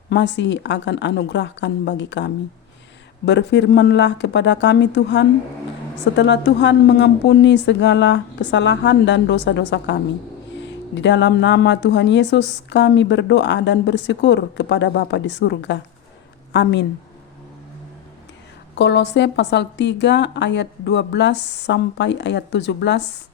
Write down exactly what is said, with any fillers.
masih akan anugerahkan bagi kami. Berfirmanlah kepada kami Tuhan, setelah Tuhan mengampuni segala kesalahan dan dosa-dosa kami. Di dalam nama Tuhan Yesus kami berdoa dan bersyukur kepada Bapa di surga. Amin. Kolose pasal tiga ayat dua belas sampai ayat tujuh belas.